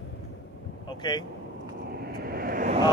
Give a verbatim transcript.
Okay.